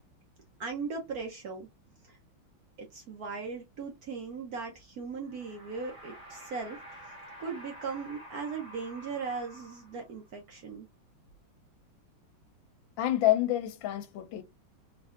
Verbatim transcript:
under pressure. It's wild to think that human behavior itself could become as a danger as the infection. And then there is transportation.